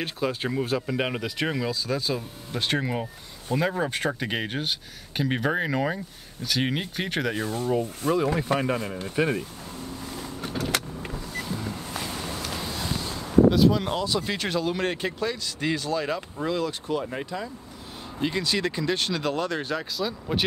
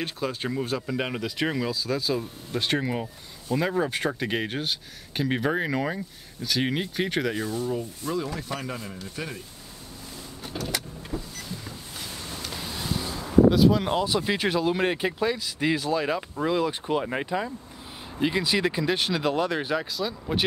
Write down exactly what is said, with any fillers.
Gauge cluster moves up and down to the steering wheel, so that's a, the steering wheel will never obstruct the gauges. Can be very annoying. It's a unique feature that you will really only find on an Infiniti. This one also features illuminated kick plates. These light up, really looks cool at nighttime. You can see the condition of the leather is excellent, which